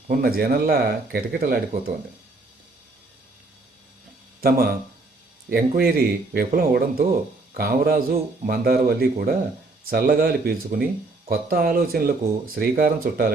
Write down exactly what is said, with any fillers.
ఉన్న జనంలా కిటకిటలాడిపోతోంది. తమ ఎంక్వైరీ విఫలం అవడంతో కామరాజు, మందారవల్లి కూడా చల్లగాలి పీల్చుకుని కొత్త ఆలోచనలకు శ్రీకారం చుట్టాలి.